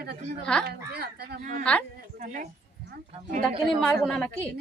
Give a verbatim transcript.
হ্যাঁ ডাকিনি মারবো না নাকি?